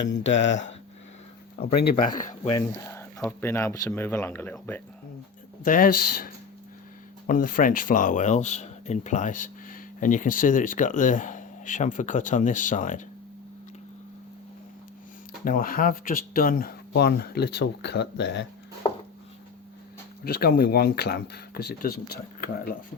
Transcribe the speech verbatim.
and uh, I'll bring you back when I've been able to move along a little bit. There's one of the French flywheels in place, and you can see that it's got the chamfer cut on this side. Now I have just done one little cut there. I've just gone with one clamp because it doesn't take quite a lot of